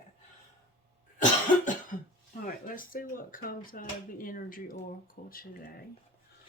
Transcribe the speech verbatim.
Alright, let's see what comes out of the Energy Oracle today.